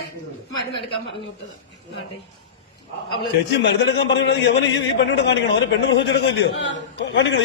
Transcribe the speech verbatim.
മരുന്നെടുക്കാൻ പറഞ്ഞു വിട്ടത്. ചേച്ചി മരുന്നെടുക്കാൻ പറഞ്ഞു. ഈ പെണ്ണോട് കാണിക്കണം. അവരെ പെണ്ണ് പ്രസവിച്ചെടുക്കില്ലയോ? കാണിക്കണം.